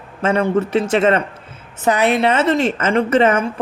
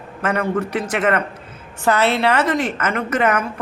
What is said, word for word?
మనం గుర్తించగలం. సాయినాథుని అనుగ్రహం